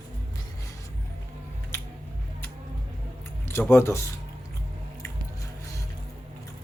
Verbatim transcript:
जबरदस्त.